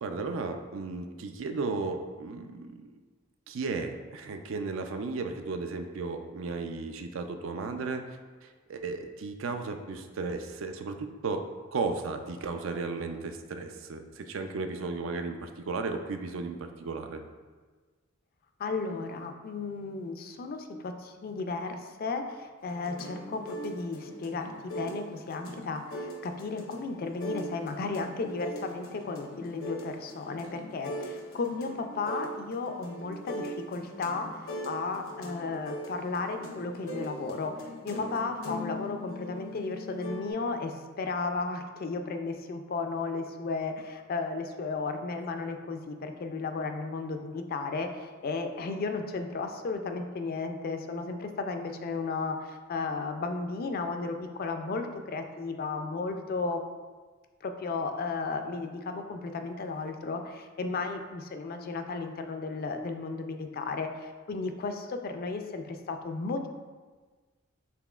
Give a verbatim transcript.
Guarda, allora, mhmm, ti chiedo, mhmm, chi è che nella famiglia, perché tu ad esempio mi hai citato tua madre, ehm, ti causa più stress e soprattutto cosa ti causa realmente stress? Se c'è anche un episodio magari in particolare o più episodi in particolare. Allora, mhmm, sono situazioni diverse, ehm, cerco proprio di spiegarti bene così anche da capire come intervenire, sai, magari anche diversamente con le due persone, perché con mio papà io ho molta difficoltà a, ehm, parlare di quello che è il mio lavoro. Mio papà fa un lavoro completamente diverso del mio e sperava che io prendessi un po', no, le sue ehm, le sue orme, ma non è così perché lui lavora nel mondo militare e e io non c'entro assolutamente niente. Sono sempre stata invece una, ehm, bambina quando ero piccola molto creativa, molto proprio ehm, mi dedicavo completamente ad altro e mai mi sono immaginata all'interno del del mondo militare. Quindi questo per noi è sempre stato un moti